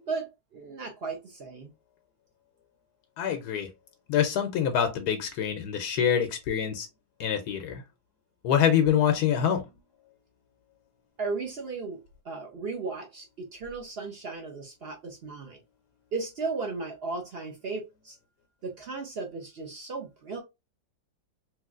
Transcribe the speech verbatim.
but not quite the same. I agree. There's something about the big screen and the shared experience in a theater. What have you been watching at home? I recently uh, rewatched Eternal Sunshine of the Spotless Mind. It's still one of my all-time favorites. The concept is just so brilliant.